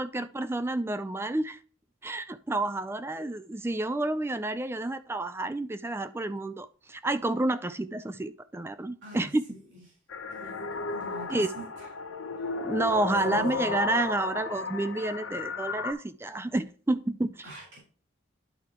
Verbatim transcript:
cualquier persona normal, trabajadora, si yo me vuelvo millonaria, yo dejo de trabajar y empiezo a viajar por el mundo. Ay, compro una casita, eso sí, para tener. Ay, sí, qué rico con una Sí, casita. no, ojalá me llegaran ahora los mil millones de dólares y ya. Ay, qué